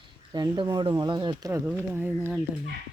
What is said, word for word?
രണ്ട് മൂട് മുളക് എത്ര ദൂരമായെന്ന് കണ്ടല്ലോ.